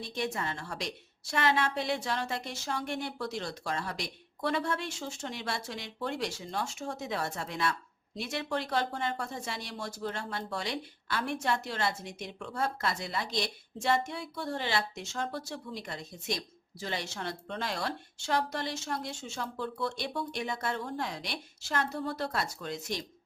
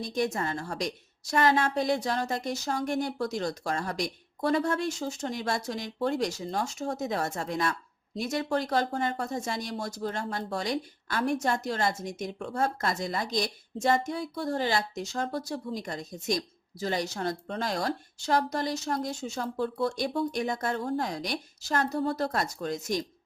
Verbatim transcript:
বাহিনীকে জানানো হবে। সাড়া না পেলে জনতাকে সঙ্গে নিয়ে প্রতিরোধ করা হবে। কোনোভাবেই সুষ্ঠু নির্বাচনের পরিবেশ নষ্ট হতে দেওয়া যাবে না। নিজের পরিকল্পনার কথা জানিয়ে মুজিবুর রহমান বলেন, আমি জাতীয় রাজনীতির প্রভাব কাজে লাগিয়ে জাতীয় ঐক্য ধরে রাখতে সর্বোচ্চ ভূমিকা রেখেছি। জুলাই সনদ প্রণয়ন, সব দলের সঙ্গে সুসম্পর্ক এবং এলাকার উন্নয়নে সাধ্যমতো কাজ করেছি।